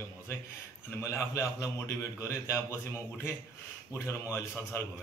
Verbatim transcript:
म चाहिँ अनि मैले आफूले आफूलाई मोटिभेट गरेँ। त्यहाँपछि म उठेँ, उठेर म अहिले संसार घुमेँ।